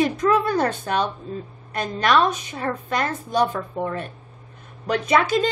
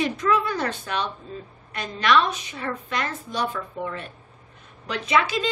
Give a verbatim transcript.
She'd proven herself, and now her fans love her for it. But Jackie didn't